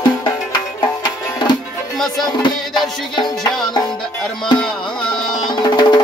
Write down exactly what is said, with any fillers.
Tutmasam gider şu gün canımda armağan.